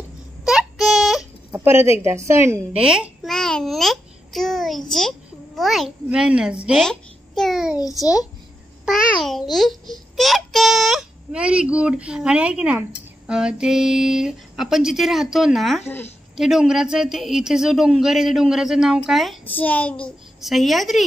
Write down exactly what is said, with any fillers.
परत एकदा Sunday, Monday, Tuesday, Wednesday, Thursday, Friday, Saturday. Very good. आणि ऐक ना, ते आपण जिथे राहतो ना ते डोंगराचं, ते इथे जो डोंगर आहे त्या डोंगराचं नाव काय? सह्याद्री. सह्याद्री.